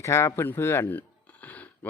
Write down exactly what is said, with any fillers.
ครับเพื่อนๆ